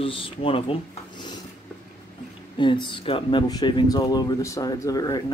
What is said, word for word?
This is one of them. It's got metal shavings all over the sides of it right now.